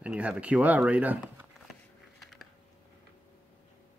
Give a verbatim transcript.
and you have a Q R reader.